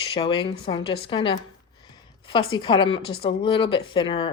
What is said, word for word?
showing. So I'm just gonna fussy cut them just a little bit thinner